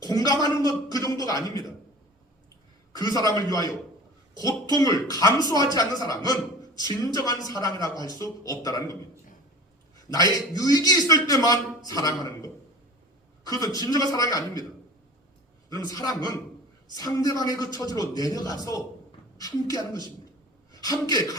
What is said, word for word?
공감하는 것 그 정도가 아닙니다. 그 사람을 위하여 고통을 감수하지 않는 사랑은 진정한 사랑이라고 할 수 없다는 겁니다. 나의 유익이 있을 때만 사랑하는 것, 그것은 진정한 사랑이 아닙니다. 여러분, 사랑은 상대방의 그 처지로 내려가서 함께하는 것입니다. 함께